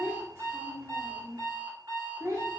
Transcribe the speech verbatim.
Great.